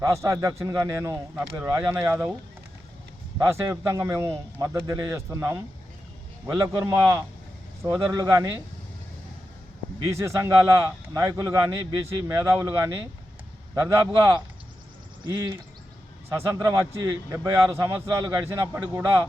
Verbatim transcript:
రాష్ట్ర అధ్యక్షునిగా నేను నా పేరు రాజన్న యాదవ్. రాష్ట్ర వ్యాప్తంగా మేము మద్దతు తెలియజేస్తున్నాం. గొల్లకుర్మ సోదరులు కానీ, బీసీ సంఘాల నాయకులు కానీ, బీసీ మేధావులు కానీ దాదాపుగా ఈ స్వతంత్రం వచ్చి డెబ్బై ఆరు సంవత్సరాలు గడిచినప్పటికీ కూడా